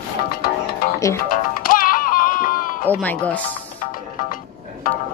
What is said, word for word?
Eh. Oh my gosh.